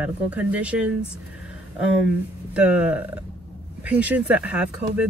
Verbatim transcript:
medical conditions. Um, the patients that have COVID,